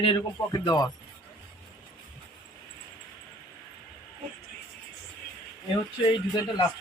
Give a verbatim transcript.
এরকম পকেট দেওয়া আছে। এই হচ্ছে এই ডিজাইনটা লাস্ট